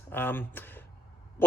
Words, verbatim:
Um,